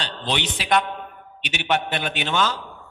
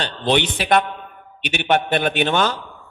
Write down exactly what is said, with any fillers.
voice එකක් ඉදිරිපත් කරලා තියෙනවා